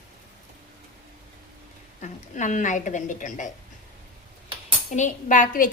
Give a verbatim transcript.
നന്നായിട്ട് വെന്തിട്ടുണ്ട്. ഇനി ബാക്കി വെച്ച്